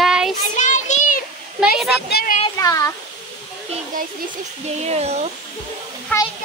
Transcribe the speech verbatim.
Guys, mahirap. Cinderella. Okay guys, this is J-Ro. Hi.